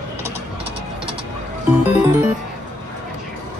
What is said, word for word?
(no speech)